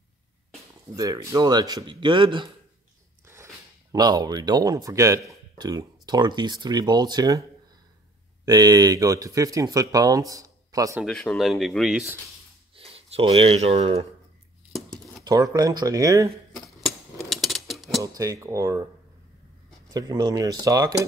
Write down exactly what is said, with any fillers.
There we go, that should be good. Now we don't want to forget to torque these three bolts here. They go to fifteen foot-pounds plus an additional ninety degrees. So there's our torque wrench right here. We'll take our thirty millimeter socket.